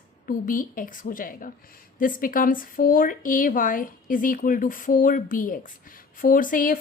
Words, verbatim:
To be x हो जाएगा. This becomes four A Y is equal to four B x. Four से ये